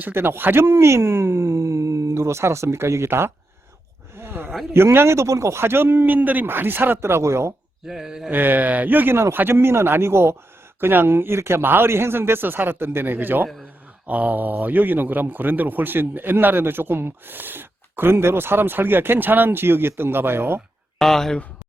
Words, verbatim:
했을 때는 화전민으로 살았습니까? 여기 다? 아, 영양에도 보니까 화전민들이 많이 살았더라고요. 예, 예. 예, 여기는 화전민은 아니고 그냥 이렇게 마을이 형성돼서 살았던 데네, 그죠? 예, 예, 예. 어, 여기는 그럼 그런 대로 훨씬 옛날에는 조금 그런 대로 사람 살기가 괜찮은 지역이었던가 봐요. 아유.